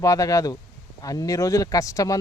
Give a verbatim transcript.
బాధ కాదు, అన్ని రోజులు కష్టం